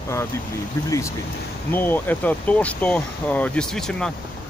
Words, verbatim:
Библии, библейской. Но это то, что действительно